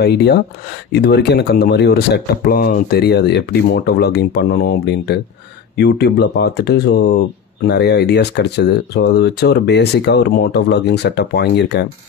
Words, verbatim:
Idea. இது வரைக்கும் எனக்கு அந்த மாதிரி ஒரு செட்டப்லாம் தெரியாது, எப்படி மோட்டோ விலாகிங் பண்ணணும் அப்படின்ட்டு. யூடியூப்பில் பார்த்துட்டு ஸோ நிறையா ஐடியாஸ் கிடச்சிது. ஸோ அதை வச்சு ஒரு பேசிக்காக ஒரு மோட்டோ விலாகிங் செட்டப் வாங்கியிருக்கேன்.